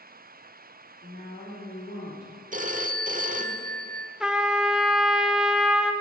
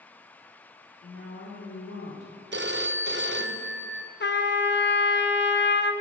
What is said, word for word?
Now I really won't.